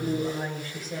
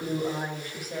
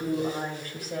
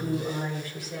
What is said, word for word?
who are anxious